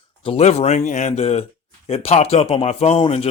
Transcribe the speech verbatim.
delivering, and uh, it popped up on my phone and just